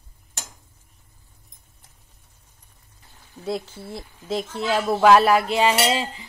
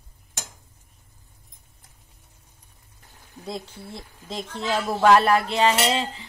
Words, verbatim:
देखिए देखिए अब उबाल आ गया है